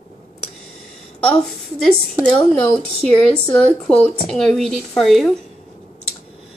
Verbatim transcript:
of this little note here is a little quote. I'm going to read it for you.